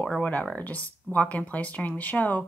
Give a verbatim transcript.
or whatever, just walk in place during the show.